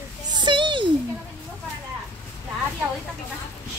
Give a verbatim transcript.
Sí.